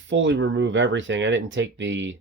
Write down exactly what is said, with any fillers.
fully remove everything. I didn't take the